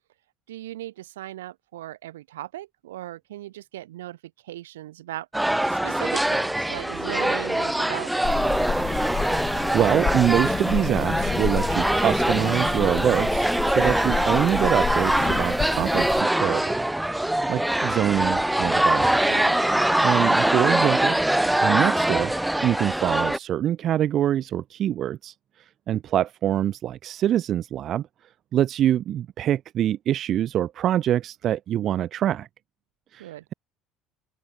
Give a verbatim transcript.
Do you need to sign up for every topic, or can you just get notifications about specific Well, most of these apps will let you customize your alerts so that you only get updates about topics you care about, like zoning and planning. And for example, on Nextdoor, you can follow certain categories or keywords, and platforms like Citizens Lab lets you pick the issues or projects that you want to track. good?